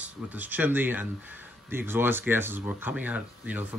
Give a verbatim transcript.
with this chimney, and the exhaust gases were coming out, you know, from